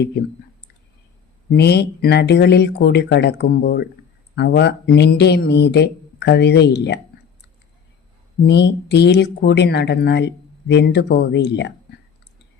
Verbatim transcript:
നീ നദികളിൽ കൂടി കടക്കുമ്പോൾ അവ നിന്റെ മീതെ കവികയില്ല. നീ തീയിൽ കൂടി നടന്നാൽ വെന്തുപോകയില്ല.